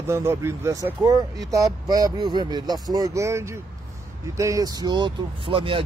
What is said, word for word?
Dando abrindo dessa cor e tá, vai abrir o vermelho da flor grande e tem esse outro flameadinho.